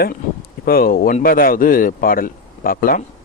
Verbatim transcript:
இப்போ ஒன்பதாவது பாடல் பார்க்கலாம்.